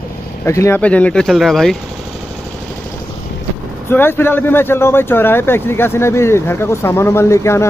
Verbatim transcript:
Actually यहाँ पे generator चल रहा है भाई। तो गाइस फिलहाल भी मैं चल रहा हूँ भाई चौराहे पे। एक्चुअली क्या सीन है, अभी घर का कुछ सामान वामान लेके आना